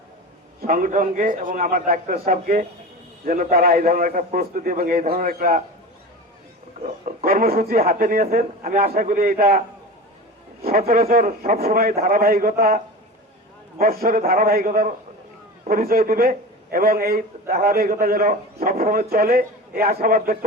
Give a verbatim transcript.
সংগঠনকে এবং আমার ডাক্তার সাহেবকে যেন তারা এই ধরনের একটা প্রস্তুতি এবং এই ধরনের একটা কর্মসূচি হাতে নিয়েছেন। আমি আশা করি এটা সচরাচর সবসময় ধারাবাহিকতা বৎসরে ধারাবাহিকতার পরিচয় দিবে এবং এই ধারাবাহিকতা যেন সবসময় চলে এই আশাবাদ ব্যক্ত